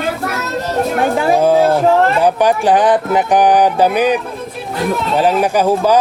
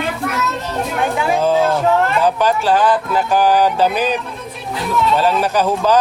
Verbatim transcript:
Uh, dapat lahat nakadamit, walang nakahubad.